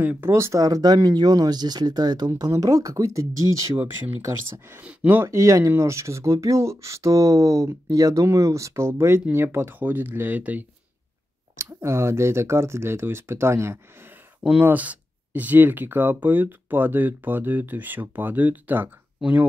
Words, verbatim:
Просто орда миньонов здесь летает. Он понабрал какой-то дичи вообще, мне кажется. Но и я немножечко сглупил, что я думаю, спеллбейт не подходит для этой, для этой карты, для этого испытания. У нас зельки капают, падают, падают и все падают. Так, у него